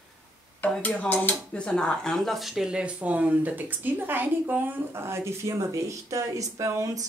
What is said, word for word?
Wir haben wir sind auch Anlaufstelle von der Textilreinigung. Die Firma Wächter ist bei uns